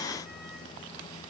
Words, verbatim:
(no speech)